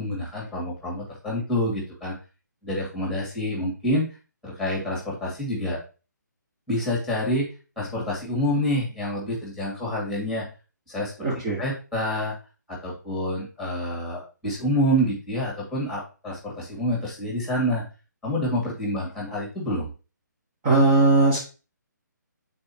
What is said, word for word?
menggunakan promo-promo tertentu gitu kan, dari akomodasi. Mungkin terkait transportasi juga bisa cari transportasi umum nih yang lebih terjangkau harganya, misalnya seperti Oke. kereta ataupun, eee, bis umum gitu ya, ataupun a transportasi umum yang tersedia di sana. Kamu udah mempertimbangkan hal itu belum? Eee,